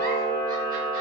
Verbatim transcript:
(no speech)